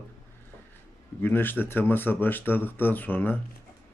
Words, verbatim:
Güneşle temasa başladıktan sonra